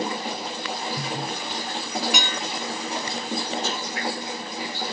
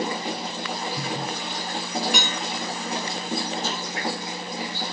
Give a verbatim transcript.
(no speech)